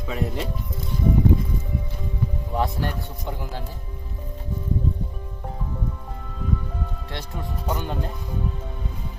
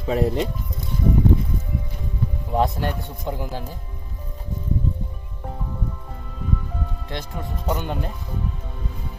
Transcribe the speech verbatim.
పడేయాలి. వాసన అయితే సూపర్గా ఉందండి, టేస్ట్ సూపర్ ఉందండి.